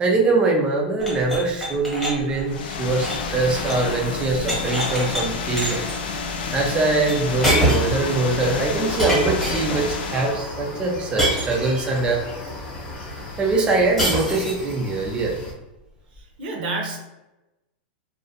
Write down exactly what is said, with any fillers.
I think that my mother never showed me when she was stressed or when she was suffering from something. As I grow older and older, I can see how much she must have such a such struggles, and uh, I wish I had noticed it in earlier. Yeah, that's